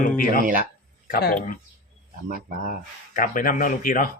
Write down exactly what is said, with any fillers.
หลวงพี่ ช่วง เนาะ นี้ละ ครับผม สามารถว่าก ลับไปนำเนาะหลวงพี่เนาะ